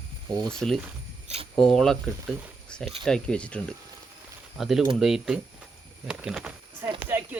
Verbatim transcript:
ഹോസിൽ ഹോളൊക്കെ ഇട്ട് സെറ്റാക്കി വെച്ചിട്ടുണ്ട്. അതിൽ കൊണ്ടുപോയിട്ട് വെക്കണം. സെറ്റാക്കി